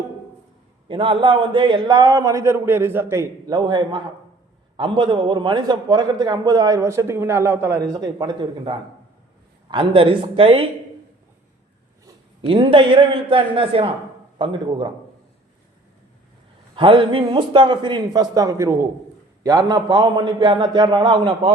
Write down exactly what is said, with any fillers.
ஏன்னா அல்லாஹ் வந்து எல்லா மனிதர்களுடைய ரிசக்கை லவ்ஹை மஹ ஐம்பது ஒரு மனுஷன் பிறக்கிறதுக்கு ஐம்பது ஆயிரம் வருஷத்துக்கு முன்னே அல்லாஹ் தஆலா ரிஸ்கை படைத்து இருக்கின்றான். அந்த ரிஸ்கை இந்த இரவில் தான் என்ன செய்யலாம், பங்கிட்டு கொடுக்குறான். ஹல் மின் முஸ்தக்ஃபிரின் ஃபஸ்தக்ஃபிருஹு, யாருன்னா பாவம் மன்னிப்பு யாருன்னா தேடுறாங்களோ அவங்க நான்